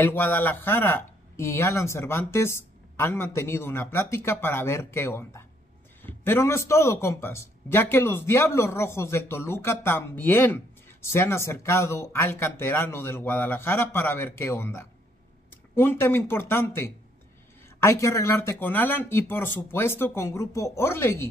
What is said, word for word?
El Guadalajara y Alan Cervantes han mantenido una plática para ver qué onda. Pero no es todo, compas, ya que los Diablos Rojos del Toluca también se han acercado al canterano del Guadalajara para ver qué onda. Un tema importante, hay que arreglarte con Alan y por supuesto con Grupo Orlegui.